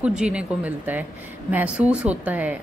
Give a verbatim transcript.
कुछ जीने को मिलता है, महसूस होता है,